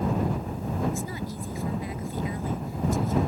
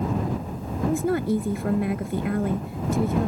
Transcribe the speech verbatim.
It was not easy for Mag of the Alley to become